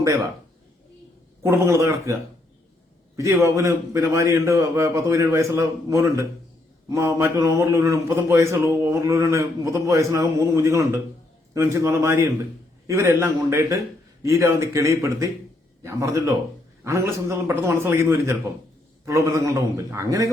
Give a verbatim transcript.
ാണ് കുടുംബങ്ങൾ തകർക്കുക. വിജയ് ബാബുവിന് പിന്നെ ഭാര്യയുണ്ട്, പത്ത് പതിനേഴ് വയസ്സുള്ള മോനുണ്ട്. മറ്റൊരു ഓമർ ലൂലിന് മുപ്പത്തൊമ്പത് വയസ്സുള്ള ഓമർ ലൂലിന് മുപ്പത്തൊമ്പത് വയസ്സിനകം മൂന്ന് കുഞ്ഞുങ്ങളുണ്ട്. നിമിഷം എന്ന് പറഞ്ഞ ഭാര്യയുണ്ട്. ഇവരെല്ലാം കൊണ്ടുപോയിട്ട് ഈ രാവതി കിളിപ്പെടുത്തി, ഞാൻ പറഞ്ഞല്ലോ ആണുങ്ങളെ സംബന്ധിച്ചിടത്തോളം പെട്ടെന്ന് മനസ്സിലാക്കിയെന്ന് വരും ചിലപ്പം പ്രലോഭനങ്ങളുടെ മുമ്പിൽ. അങ്ങനെയൊക്കെ